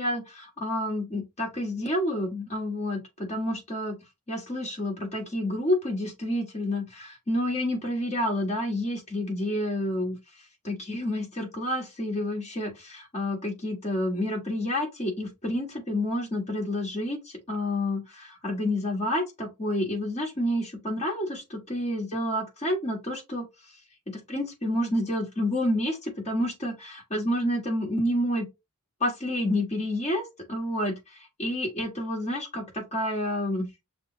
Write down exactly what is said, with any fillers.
Я, а, м, так и сделаю, а, вот, потому что я слышала про такие группы, действительно, но я не проверяла, да, есть ли где э, такие мастер-классы или вообще, а, какие-то мероприятия. И, в принципе, можно предложить, а, организовать такой. И вот знаешь, мне еще понравилось, что ты сделала акцент на то, что это, в принципе, можно сделать в любом месте, потому что, возможно, это, м, не мой последний переезд, вот. И это вот, знаешь, как такая